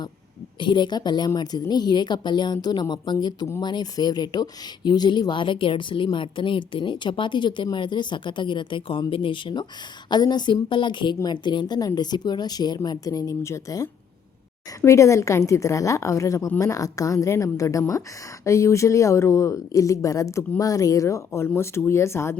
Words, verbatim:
ಹೀರೆಕಾಯಿ ಪಲ್ಯ ಮಾಡ್ತಿದ್ದೀನಿ. ಹೀರೆಕಾಯಿ ಪಲ್ಯ ಅಂತೂ ನಮ್ಮ ಅಪ್ಪಂಗೆ ತುಂಬಾ ಫೇವ್ರೇಟು. ಯೂಶಲಿ ವಾರಕ್ಕೆ ಎರಡು ಸಲ ಮಾಡ್ತಾನೆ ಇರ್ತೀನಿ. ಚಪಾತಿ ಜೊತೆ ಮಾಡಿದ್ರೆ ಸಖತ್ತಾಗಿರುತ್ತೆ ಕಾಂಬಿನೇಷನು. ಅದನ್ನು ಸಿಂಪಲ್ಲಾಗಿ ಹೇಗೆ ಮಾಡ್ತೀನಿ ಅಂತ ನಾನು ರೆಸಿಪಿ ಕೂಡ ಶೇರ್ ಮಾಡ್ತೀನಿ ನಿಮ್ಮ ಜೊತೆ. ವಿಡಿಯೋದಲ್ಲಿ ಕಾಣ್ತಿದ್ರಲ್ಲ ಅವರ ನಮ್ಮಮ್ಮನ ಅಕ್ಕ ಅಂದರೆ ನಮ್ಮ ದೊಡ್ಡಮ್ಮ. ಯೂಶಲಿ ಅವರು ಇಲ್ಲಿಗೆ ಬರೋದು ತುಂಬ ರೇರು. ಆಲ್ಮೋಸ್ಟ್ ಟೂ ಇಯರ್ಸ್ ಆದ